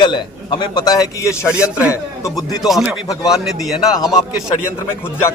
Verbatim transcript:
है, हमें पता है कि ये षड्यंत्र है, तो बुद्धि तो हमें भी भगवान ने दी है ना, हम आपके षड्यंत्र में खुद जा